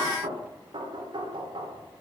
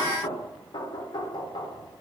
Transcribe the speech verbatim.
(no speech)